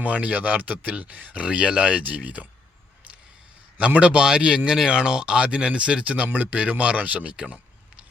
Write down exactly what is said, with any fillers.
മാണ് യഥാർത്ഥത്തിൽ റിയലായ ജീവിതം. നമ്മുടെ ഭാര്യ എങ്ങനെയാണോ അതിനനുസരിച്ച് നമ്മൾ പെരുമാറാൻ ശ്രമിക്കണം.